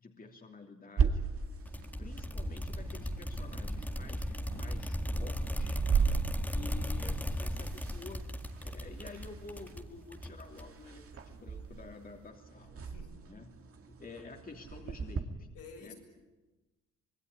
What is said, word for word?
de personalidade, principalmente daqueles personagens mais, mais fortes. E eu não sei se a pessoa... É, e aí eu vou, vou, vou tirar logo o elefante branco da, da, da sala. Né? É a questão dos nerds. Né?